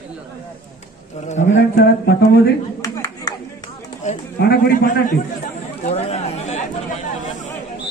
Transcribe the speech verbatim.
Abhilash sir పక్క పోది మన గుడి పట్టండి